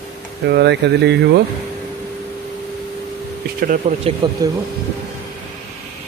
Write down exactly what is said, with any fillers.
রেখে দিলেই হইব। স্টার্টার পরে চেক করতে হইব।